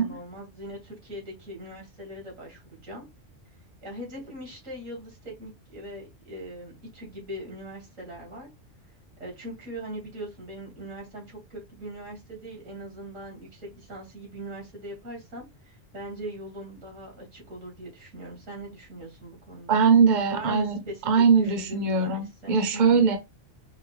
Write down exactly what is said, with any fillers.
olmaz. Yine Türkiye'deki üniversitelere de başvuracağım. Ya hedefim işte Yıldız Teknik ve e, İTÜ gibi üniversiteler var. E, çünkü hani biliyorsun benim üniversitem çok köklü bir üniversite değil. En azından yüksek lisansı iyi bir üniversitede yaparsam bence yolum daha açık olur diye düşünüyorum. Sen ne düşünüyorsun bu konuda? Ben de Var mı aynı, spesifik aynı düşündüğün düşünüyorum. üniversite? Ya şöyle